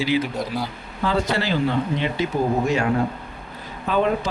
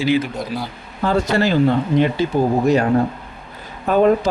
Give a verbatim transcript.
ഇതിനെ തുടർന്ന് അർച്ചനയൊന്ന് ഞെട്ടിപ്പോവുകയാണ്. അവൾ